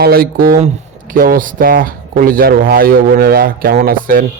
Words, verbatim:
আসসালামু আলাইকুম, কি অবস্থা কলিজার ভাই ও বোনেরা, কেমন আছেন?